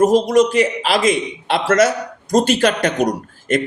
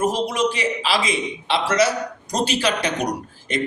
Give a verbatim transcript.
গ্রহগুলোকে আগে আপনারা প্রতিকারটা করুন। এই